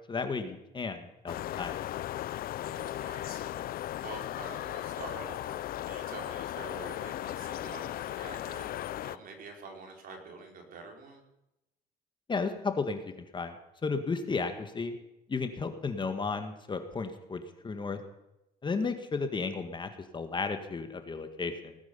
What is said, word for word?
So that way you can tell the time. Well, maybe if I want to try building a better one. Yeah, there's a couple things you can try. So to boost the accuracy, you can tilt the gnomon so it points towards true north, and then make sure that the angle matches the latitude of your location.